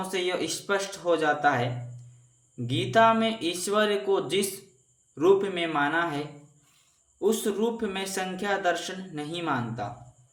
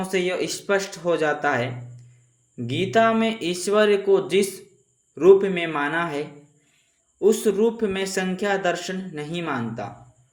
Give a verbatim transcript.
से यह स्पष्ट हो जाता है, गीता में ईश्वर को जिस रूप में माना है उस रूप में संख्या दर्शन नहीं मानता।